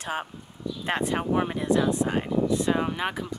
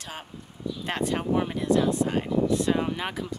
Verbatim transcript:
top. That's how warm it is outside. So I'm not complaining.